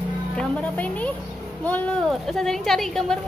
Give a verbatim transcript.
Gambar apa ini? Mulut. Ustazah cari gambar